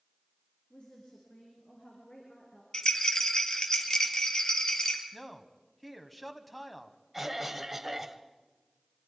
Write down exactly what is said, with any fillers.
Wisdom supreme, oh how great art thou. No, here, shove a tie off.